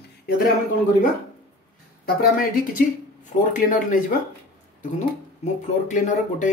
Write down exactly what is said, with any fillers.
एथरे आम कौन करवा तापर आम ये किसी फ्लोर क्लीनर नहीं जा देखो मो फ्लोर क्लीनर गोटे